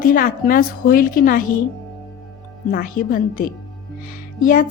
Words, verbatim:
आत्म्यास होईल की नाही? नाही बनते. याच